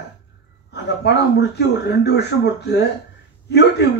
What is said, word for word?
அந்த படம் முடித்து ஒரு ரெண்டு வருஷம் பொறுத்து யூடியூப்